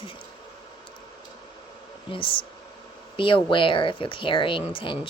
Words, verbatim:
just be aware if you're carrying tension.